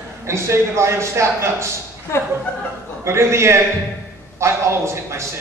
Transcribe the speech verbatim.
and say that I am stat nuts. But in the end, I always hit my sin.